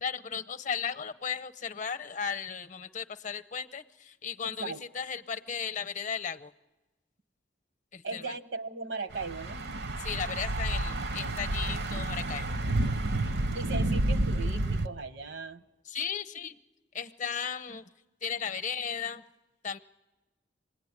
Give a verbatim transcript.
Claro, pero, o sea, el lago lo puedes observar al momento de pasar el puente y cuando Exacto. visitas el parque de la vereda del lago. Este, Es el ya en terreno Maracaibo, ¿no? sí, la vereda está, en, está allí en todo Maracaibo. Y si hay sitios turísticos allá. Sí, sí, están, tiene la vereda, también